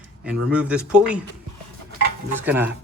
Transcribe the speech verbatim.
and remove this pulley. I'm just gonna